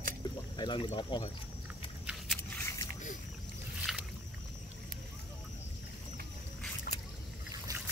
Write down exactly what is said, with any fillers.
Thái Lan một đóp rồi.